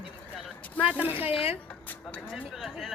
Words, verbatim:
מה אתה מחייב?